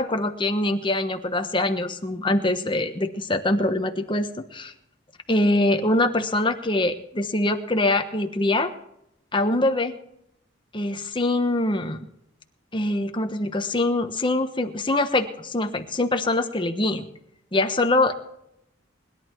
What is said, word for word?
recuerdo quién ni en qué año, pero hace años, mm, antes de, de que sea tan problemático esto, eh, una persona que decidió crear, eh, criar a un bebé eh, sin, eh, ¿cómo te explico? Sin, sin, fi- sin afecto, sin afecto, sin personas que le guíen, ya solo